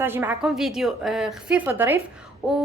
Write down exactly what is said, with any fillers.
معكم فيديو خفيف وظريف.